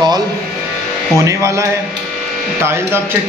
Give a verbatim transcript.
Install होने वाला है। टाइल्स आप चेक